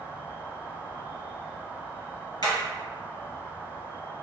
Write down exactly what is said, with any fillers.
(no speech)